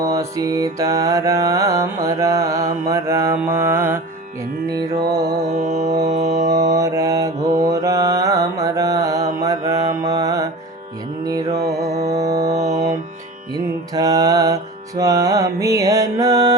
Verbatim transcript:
Sitarama Rama Rama ఎన్నిరో Raghurama Rama Rama ఎన్నిరో ఇంಥ ಸ್ವಾಮಿಯನ